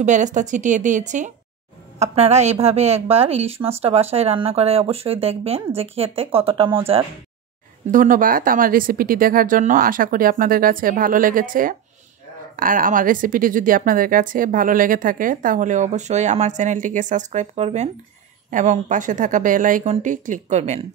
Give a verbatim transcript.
বেরেস্তা ছিটিয়ে দিয়েছি। আপনারা এভাবে একবার ইলিশ মাছটা বাসায় রান্না করে অবশ্যই দেখবেন যে খেতে কতটা মজার। ধন্যবাদ আমার রেসিপিটি দেখার জন্য। আশা করি আপনাদের কাছে ভালো লেগেছে। আর আমার রেসিপিটি যদি আপনাদের কাছে ভালো লেগে থাকে তাহলে অবশ্যই আমার চ্যানেলটিকে সাবস্ক্রাইব করবেন এবং পাশে থাকা বেল আইকনটি ক্লিক করবেন।